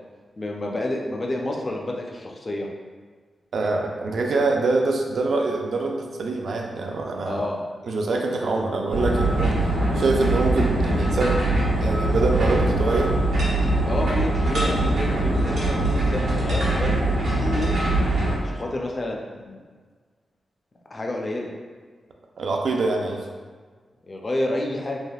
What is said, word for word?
م مبادئ مبادئ مصر والّا مبادئك الشخصية؟ آآ أنت كده، كده ده ده س ده الرأي ده الرد السليم عادي يعني أنا آه. مش باسألك أنت كعمر، أنا باقول لك أنت شايف إن ممكن الإنسان يعني بدل ما مبادئه تتغيّر؟ آه في عشان خاطر مثلًا حاجة قليلة. العقيدة يعني قصدك. يغيّر أي حاجة.